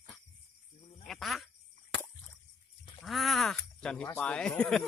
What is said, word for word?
Eta. Ah, jangan hipai.